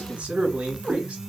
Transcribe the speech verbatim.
considerably increased.